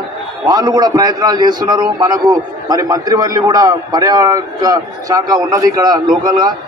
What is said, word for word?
వాళ్ళు కూడా ప్రయత్నాలు చేస్తున్నారు. మనకు మరి మంత్రివర్యులు కూడా పర్యావరణ శాఖ ఉన్నది ఇక్కడ లోకల్ గా.